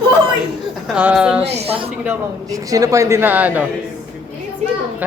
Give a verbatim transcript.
Hoy! Uh, Sino pa hindi na ano?